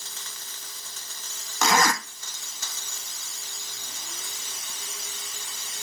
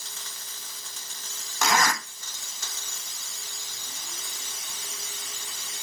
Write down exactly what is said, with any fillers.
(no speech)